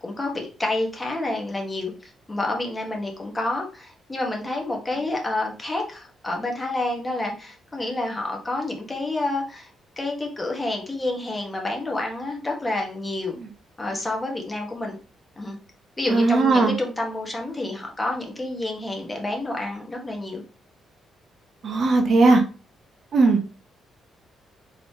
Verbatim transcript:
cũng có vị cay khá là là nhiều, mà ở Việt Nam mình thì cũng có. Nhưng mà mình thấy một cái, ờ, khác ở bên Thái Lan đó là có nghĩa là họ có những cái, ơ, cái cái cửa hàng, cái gian hàng mà bán đồ ăn á rất là nhiều, ờ, so với Việt Nam của mình. Ừm, ví dụ như trong những cái À! trung tâm mua sắm thì họ có những cái gian hàng để bán đồ ăn rất là nhiều. À, thế à? Ừm.